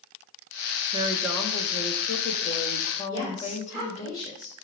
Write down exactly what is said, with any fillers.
For examples, there is triple boiling, column painting.